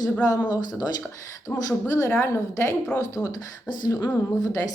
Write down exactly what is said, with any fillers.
Забрала малого садочка, тому що били реально в день, просто от, ну, ми в Одесі